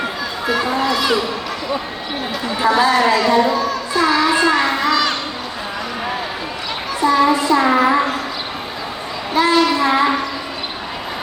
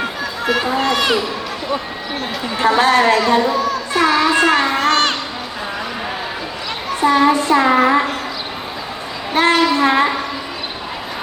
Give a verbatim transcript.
คำว่าอะไรคะลูกสาสาสาสาได้คะ